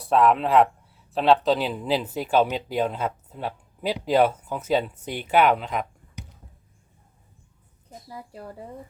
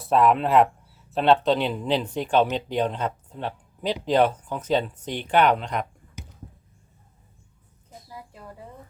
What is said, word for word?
สามนะครับสำหรับตัวเน้นเน้นสี่เก้าเม็ดเดียวนะครับสำหรับเม็ดเดียวของเซียนสี่เก้านะครับแคปหน้าจอเด้อ